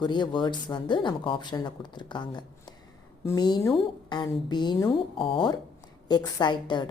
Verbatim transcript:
உரிய வேர்ட்ஸ் வந்து நமக்கு ஆப்ஷனில் கொடுத்துருக்காங்க. மீனு அண்ட் பீனு ஆர் excited.